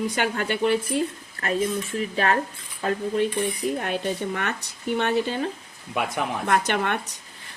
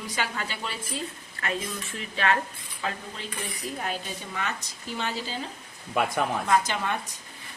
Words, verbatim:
শাক ভাজা করেছি, আর এই যে মুসুরির ডাল অল্প করেই করেছি, আর এটা হচ্ছে মাছ। কি মাছ এটা? না বাছা মাছ। বাছা মাছ